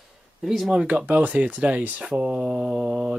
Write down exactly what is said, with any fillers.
The reason why we've got both here today is for